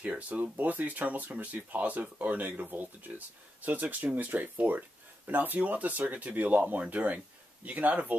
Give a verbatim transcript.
here. So both of these terminals can receive positive or negative voltages. So it's extremely straightforward. But now if you want the circuit to be a lot more enduring, you can add a voltage